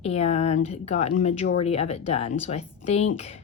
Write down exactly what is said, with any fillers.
and gotten majority of it done. So I think